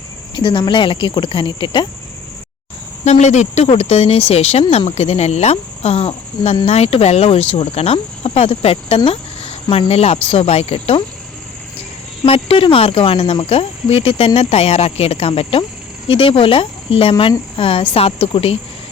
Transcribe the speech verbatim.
ഇത് നമ്മൾ ഇളക്കി കൊടുക്കാനിട്ടിട്ട് നമ്മളിത് ഇട്ട് കൊടുത്തതിന് ശേഷം നമുക്കിതിനെല്ലാം നന്നായിട്ട് വെള്ളം ഒഴിച്ചു കൊടുക്കണം. അപ്പോൾ അത് പെട്ടെന്ന് മണ്ണിൽ അബ്സോർബായി കിട്ടും. മറ്റൊരു മാർഗ്ഗമാണ് നമുക്ക് വീട്ടിൽ തന്നെ തയ്യാറാക്കിയെടുക്കാൻ പറ്റും. ഇതേപോലെ ലെമൺ സാത്തുക്കുടി